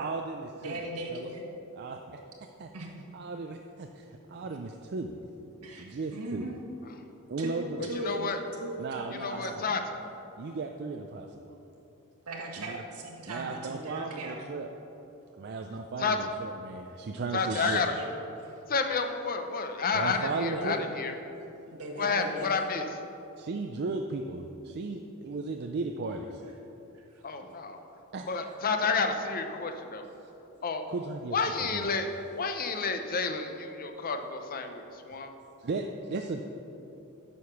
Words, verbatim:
Alden is two. Daddy, thank you. Alden, Alden is two. Just two. Uno, but you know what? Nah, you know what, Tati? You got three in the puzzle. I got trapped. Miles don't follow me. Miles don't follow me, man. She trying Tati, to I got her. Tell me what, what? I, I didn't hear. I didn't hear. What happened? What I missed? She drug people. She was at the Diddy parties. Oh, no. But, Tati, I got a serious question, though. Oh, why you ain't let why you ain't let Jalen use your car to go sing with the Swan? That that's a